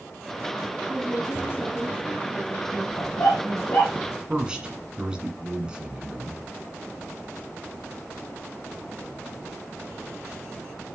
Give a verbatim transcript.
First, there is the old thing here.